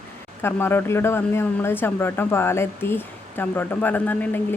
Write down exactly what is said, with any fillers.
കർമ്മ റോട്ടിലൂടെ വന്ന് നമ്മൾ ചമ്പ്രോട്ടം പാലെത്തി. ചമ്പ്രോട്ടം പാലം എന്ന് പറഞ്ഞിട്ടുണ്ടെങ്കിൽ